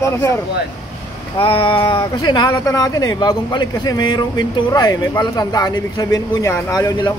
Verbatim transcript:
Ano sir? Ah, kasi nahalata natin eh, bagong palit kasi mayroong pintura eh, may palatandaan. Ibig sabihin po niyan, ayaw nilang